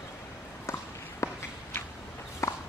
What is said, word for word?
(no speech)